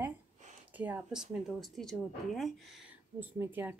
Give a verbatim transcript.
है कि आपस में दोस्ती जो होती है उसमें क्या